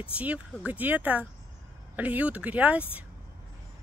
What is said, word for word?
где-то льют грязь